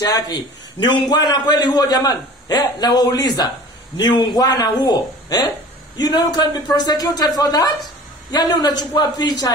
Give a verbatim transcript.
yake. Ni ungwana kweli huo jamani? Eh, na wauliza, ni ungwana huo? Eh? You know you can be prosecuted for that? Yani unachukua picha